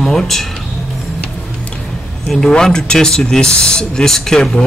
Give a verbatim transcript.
mode, and we want to test this this cable